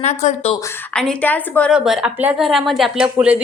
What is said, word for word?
करतो आणि त्याचबरोबर आपल्या घरामध्ये आपल्या कुलदेवी